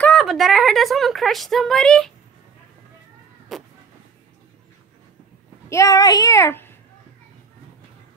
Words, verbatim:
God, but then I heard that someone crushed somebody. Yeah, right here.